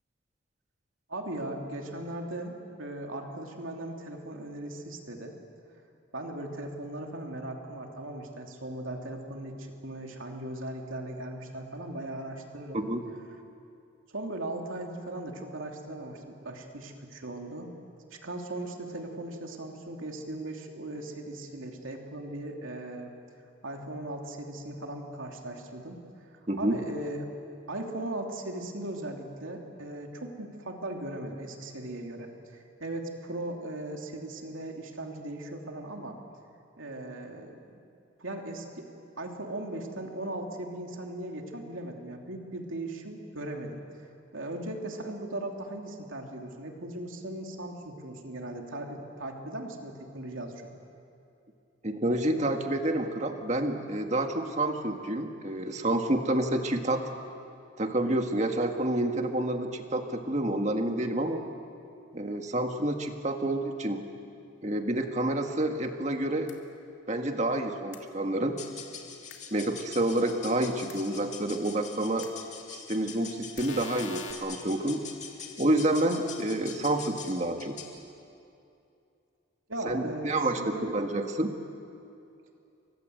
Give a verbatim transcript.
Abi ya geçenlerde e, arkadaşım benden bir telefon önerisi istedi. Ben de böyle telefonlara falan merakım var, tamam mı? İşte son model telefon ne çıkmış, hangi özelliklerle gelmişler falan bayağı Hı araştırırım. hı. Son böyle altı aydır falan da çok araştıramamıştım. Aşırı iş güç yoğundu. Çıkan son işte telefon işte Samsung S yirmi beş e, serisiyle işte Apple'ın bir e, iPhone on altı serisini falan karşılaştırdım. Hı Abi hı. e, iPhone on altı serisinde özellikle e, çok büyük farklar göremedim eski seriye göre. Evet, Pro e, serisinde işlemci değişiyor falan ama e, yani eski iPhone on beşten on altıya bir insan niye geçer bilemedim ya. Büyük bir değişim göremedim. Ee, öncelikle sen bu tarafta hangisini tercih ediyorsun? Apple'cı mısın, Samsung'cu musun genelde? Ta- takip eder misin böyle teknoloji az çok? Teknolojiyi takip ederim kral. Ben e, daha çok Samsung'cuyum. E, Samsung'da mesela çift hat takabiliyorsun. Gerçi iPhone'un yeni telefonlarında çift hat takılıyor mu ondan emin değilim ama e, Samsung'da çift hat olduğu için e, bir de kamerası Apple'a göre bence daha iyi son çıkanların. Megapiksel olarak daha iyi çekiyor. Uzakları odaklama sistemi, zoom sistemi daha iyi Samsung'un. O yüzden ben e, Samsung'cuyum daha çok. Ya Sen ne e, amaçla kullanacaksın?